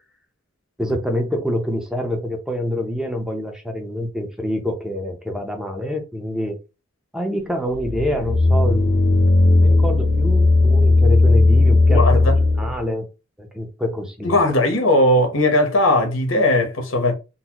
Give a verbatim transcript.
Esattamente quello che mi serve, perché poi andrò via e non voglio lasciare niente in frigo che, che vada male, quindi hai mica un'idea, non so, non mi ricordo più tu in che regione vivi, un piatto Guarda, regionale, eh, che mi puoi consigliare. guarda, io in realtà di idee posso avere